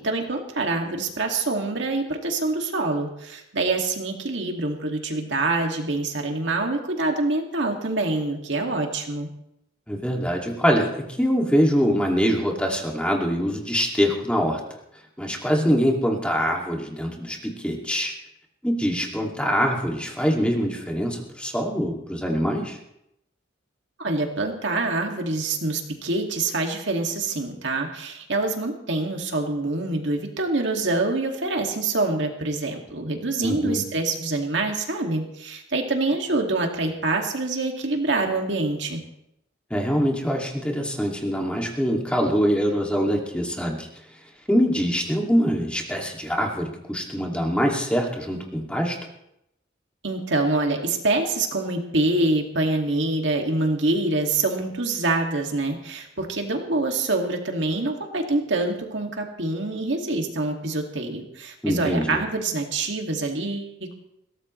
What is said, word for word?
Também plantar árvores para sombra e proteção do solo. Daí assim equilibram produtividade, bem-estar animal e cuidado ambiental também, o que é ótimo. É verdade. Olha, aqui eu vejo manejo rotacionado e uso de esterco na horta, mas quase ninguém planta árvores dentro dos piquetes. Me diz, plantar árvores faz mesmo diferença para o solo, para os animais? Olha, plantar árvores nos piquetes faz diferença sim, tá? Elas mantêm o solo úmido, evitando erosão e oferecem sombra, por exemplo, reduzindo o Uhum. estresse dos animais, sabe? Daí também ajudam a atrair pássaros e a equilibrar o ambiente. É, realmente eu acho interessante, ainda mais com o calor e a erosão daqui, sabe? E me diz, tem alguma espécie de árvore que costuma dar mais certo junto com o pasto? Então, olha, espécies como ipê, panhaneira e mangueiras são muito usadas, né? Porque dão boa sombra também e não competem tanto com o capim e resistem ao pisoteio. Mas olha, Entendi. árvores nativas ali